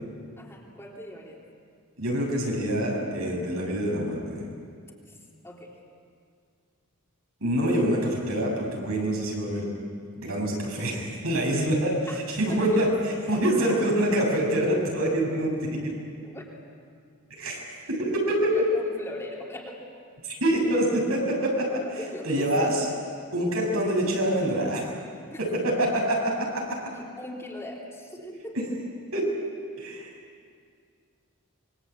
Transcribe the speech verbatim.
Ajá, ¿cuál te llevarías? Yo creo que sería eh, de la vida de la muerte. Ok. No me llevo una cafetera porque, güey, no sé si va a haber granos de café en la isla. Y voy a, voy a estar con una cafetera toda inútil. Un florero. Sí, o sea, te llevas un cartón de leche de almendra. Un kilo de arroz.